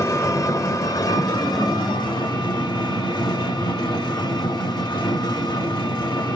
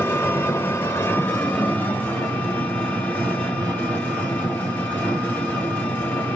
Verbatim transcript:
(no speech)